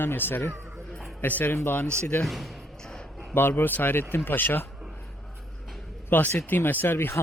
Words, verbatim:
eseri. Eserin banisi de Barbaros Hayrettin Paşa. Bahsettiğim eser bir